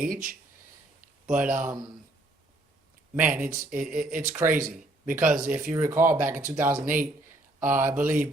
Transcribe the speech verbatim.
age. But, um, man, it's it, it's crazy because if you recall back in two thousand eight, uh, I believe